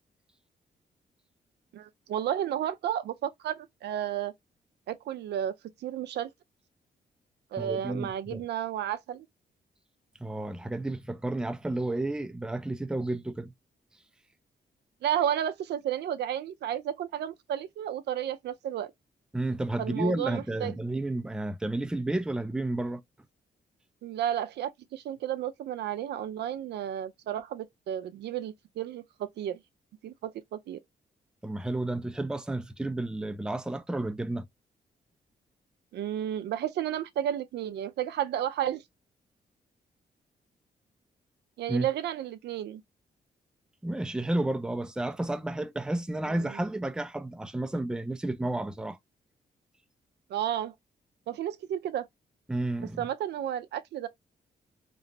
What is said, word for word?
مم. والله النهارده بفكر آه، اكل فطير مشلتت هو آه، جامد مع ده. جبنه وعسل. اه الحاجات دي بتفكرني، عارفه اللي هو ايه، باكل تيتا وجدو كده. لا هو انا بس سلسلاني وجعاني فعايزه اكل حاجه مختلفه وطريه في نفس الوقت. امم طب هتجيبيه فالموضوع ولا هت- محتاج. هتعمليه من يعني هتعمليه في البيت ولا هتجيبيه من بره؟ لا لا في ابلكيشن كده بنطلب من عليها اونلاين آه، بصراحه بت... بتجيب الفطير خطير خطير خطير خطير. طب ما حلو ده، انت بتحب اصلا الفطير بال... بالعسل اكتر ولا بالجبنه؟ مم، بحس ان انا محتاجه الاثنين يعني محتاجه حد او حل. يعني لا غنى عن الاثنين. ماشي حلو برضه اه، بس عارفه ساعات بحب احس ان انا عايز احلي بعد كده حد، عشان مثلا ب- نفسي بتموع بصراحه. اه ما في ناس كتير كده. بس امم عامه هو الاكل ده